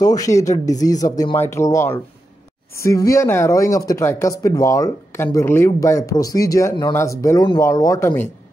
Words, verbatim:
associated disease of the mitral valve. Severe narrowing of the tricuspid valve can be relieved by a procedure known as balloon valvotomy.